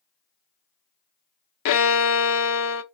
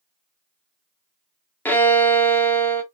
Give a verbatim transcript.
(no speech)